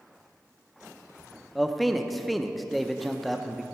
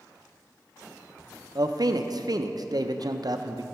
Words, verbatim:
Oh, Phoenix, Phoenix. David jumped up and began